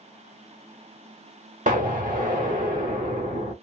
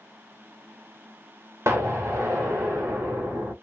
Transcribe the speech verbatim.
(no speech)